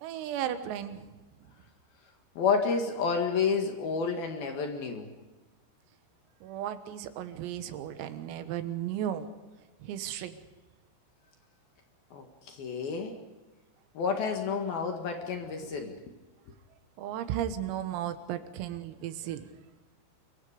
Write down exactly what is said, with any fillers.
Airplane. What is always old and never new? What is always old and never new? History. Okay. What has no mouth but can whistle? What has no mouth but can whistle?